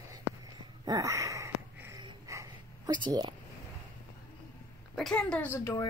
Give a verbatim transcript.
Uh, what's the Pretend there's a door.